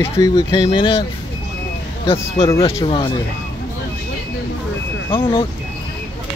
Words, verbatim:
Street we came in at, that's where the restaurant is. I don't know.